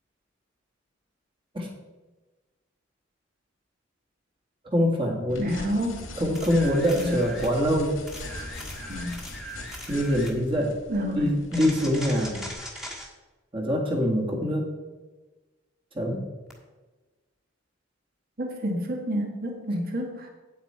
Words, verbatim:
Không phải muốn, Não. không không muốn đợi chờ quá lâu. Như người đứng dậy, đi Rồi. đi xuống nhà và rót cho mình một cốc nước. Chấm. Rất phiền phức nha, rất phiền phức.